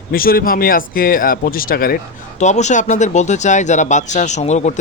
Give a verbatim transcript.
মিশরি ফার্মি আজকে পঁচিশ টাকা রেট। তো অবশ্যই আপনাদের বলতে চাই যারা বাচ্চা সংগ্রহ করতে